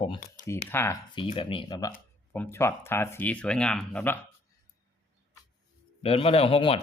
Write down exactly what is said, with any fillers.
ผมสีทาสีแบบนี้แล้วผมชอบทาสีสวยงามแล้วเดินมาแล้วหกงวด